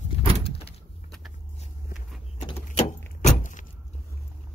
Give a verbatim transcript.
(no speech)